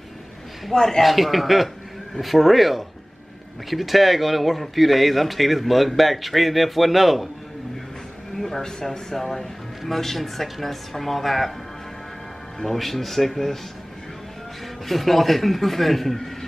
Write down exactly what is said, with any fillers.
Whatever. For real. I keep the tag on it, work for a few days. I'm taking this mug back, trading it in for another one. You are so silly. Motion sickness from all that. Motion sickness? All that moving.